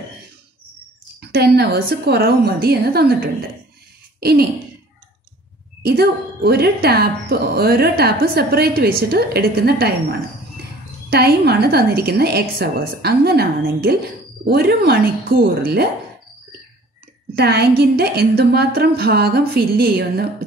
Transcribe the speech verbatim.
Ten hours കുറവ് മതി എന്ന് തന്നിട്ടുണ്ട്. ഇനി ഇത് ഒരു ടാപ്പ് ഓരോ ടാപ്പ് സെപ്പറേറ്റ് വെച്ചിട്ട് എടുക്കുന്ന ടൈമാണ് ടൈമാണ് തന്നിരിക്കുന്ന എക്സ് അവേഴ്സ്. അങ്ങനാണെങ്കിൽ ഒരു മണിക്കൂറിൽ ടാങ്കിൻ്റെ എന്തുമാത്രം ഭാഗം ഫില്ല് ചെയ്യുമെന്ന്